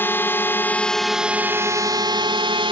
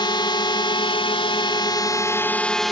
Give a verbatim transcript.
(no speech)